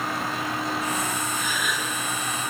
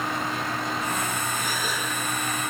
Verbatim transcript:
(no speech)